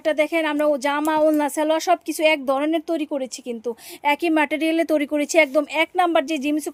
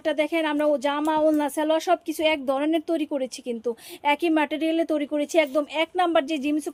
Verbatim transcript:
এটা দেখেন আমরা জামা ওলনা সালোয়ার সব কিছু এক ধরনের তৈরি করেছি, কিন্তু একই ম্যাটেরিয়ালে তৈরি করেছি। একদম এক নাম্বার যে জিনিস